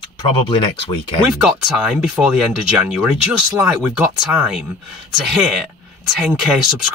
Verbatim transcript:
Probably next weekend. We've got time before the end of January, just like we've got time to hit ten K subscribers.